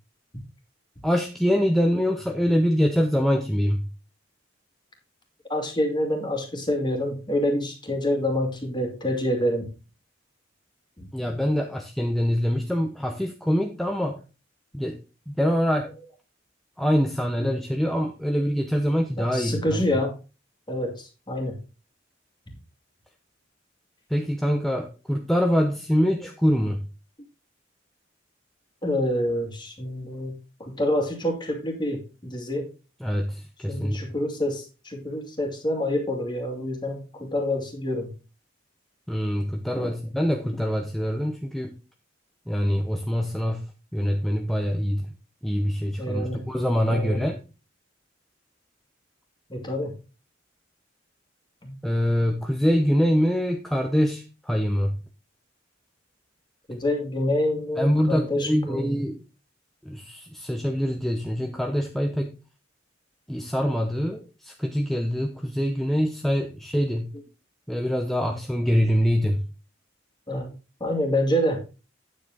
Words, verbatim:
Aşk yeniden mi yoksa öyle bir geçer zaman ki miyim? Aşk yerine ben aşkı sevmiyorum. Öyle bir geçer zamanki de tercih ederim. Ya ben de Aşk Yeniden izlemiştim. Hafif komikti ama ge- genel olarak aynı sahneler içeriyor ama öyle bir geçer zaman ki Yani daha iyiydi sıkıcı bence. ya. Evet, aynı. Peki kanka, Kurtlar Vadisi mi Çukur mu? Ee, şimdi Kurtlar Vadisi çok köklü bir dizi. Evet, Şimdi kesinlikle. Çukur'u ses, Çukur'u seçsem ayıp olur ya. O yüzden Kurtlar Vadisi diyorum. Hmm, Kurtlar Vadisi. Ben de Kurtlar Vadisi derdim çünkü yani Osman Sınav yönetmeni bayağı iyiydi. İyi bir şey çıkarmıştı. Yani, O zamana aynen. göre E tabii. e, Kuzey Güney mi Kardeş Payı mı? Kuzey, Güney Ben mi? burada Kuzey Kardeş payı. Güney'i seçebiliriz diye düşünüyorum. Çünkü Kardeş Payı pek iyi sarmadı. Sıkıcı geldi. Kuzey Güney say şeydi. Böyle biraz daha aksiyon gerilimliydi. Ha, aynen bence de.